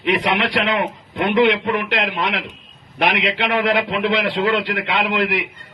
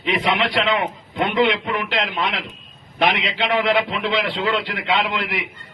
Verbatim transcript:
ఈ సంవత్సరం పుండు ఎప్పుడు ఉంటే అది మానదు. దానికి ఎక్కడో ధర పుండు పోయిన షుగర్ వచ్చింది, కాలు పోయింది,